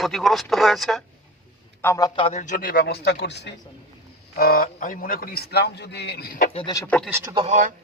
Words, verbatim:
ক্ষতিগ্রস্ত হয়েছে, আমরা তাদের জন্য ব্যবস্থা করছি। আমি মনে করি ইসলাম যদি এদেশে প্রতিষ্ঠিত হয়